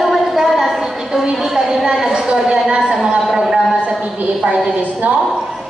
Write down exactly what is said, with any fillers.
Kamusta na si Tito Willie kanina nag-storya na sa mga programa sa P B A Party List, no?